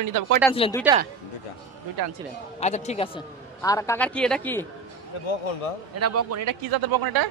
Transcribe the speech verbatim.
নিতে হবে। কয়টা আনছিলেন? দুইটা দুইটা দুইটা আনছিলেন। আচ্ছা ঠিক আছে। আর কাকার কি এটা কি? এটা বকন বা এটা বকন। এটা কি জাতের বকন? এটা